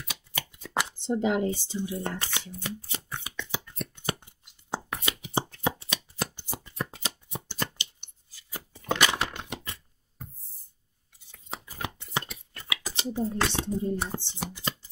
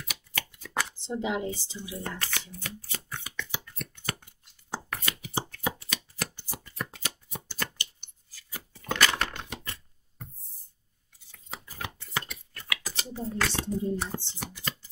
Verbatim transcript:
Co dalej z tą relacją? Co dalej z tą relacją?